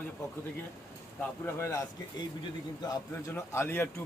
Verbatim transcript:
পক্ষ থেকে তারপরে হয় আজকে এই ভিডিওতে কিন্তু আপনাদের জন্য আলিয়া টু